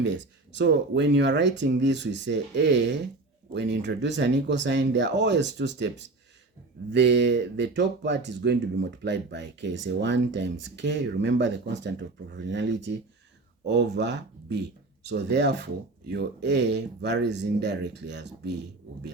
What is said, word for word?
this. So when you are writing this, we say A, when you introduce an equal sign, there are always two steps. The, the top part is going to be multiplied by K. Say one times K, remember the constant of proportionality, over B. So therefore, your A varies indirectly as B will be